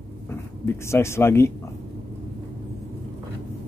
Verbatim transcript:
big size lagi.